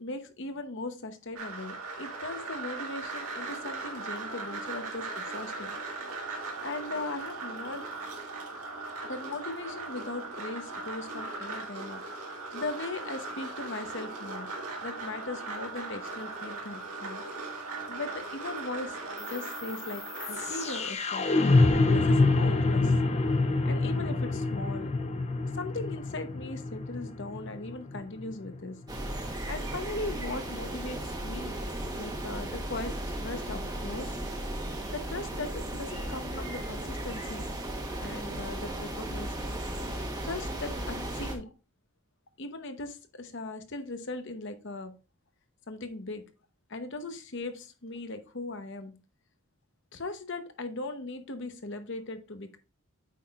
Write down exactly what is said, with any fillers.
makes even more sustainable. It turns the motivation into something gentle instead of just exhausting. And uh, I have learned that motivation without praise grows from inner dialogue. The way I speak to myself now, that matters more than the external feedback. Now. When the inner voice just says like, I see your effort, this isn't hopeless. And even if it's small, something inside me settles down and even continues with this. And finally, what motivates me uh, requires trust, of course. The trust doesn't, doesn't come from the consistency and uh, the recognition. Trust that unseen, even it is uh, still result in like a something big, and it also shapes me like who I am. Trust that I don't need to be celebrated to be